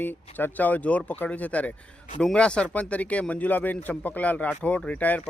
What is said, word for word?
ચર્ચાઓએ જોર પકડ્યું છે ત્યારે ડુંગરા સરપંચ તરીકે મંજુલાબેન ચંપકલાલ રાઠોડ રિટાયર